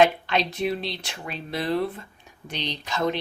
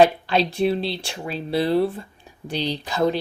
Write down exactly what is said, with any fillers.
But I do need to remove the coating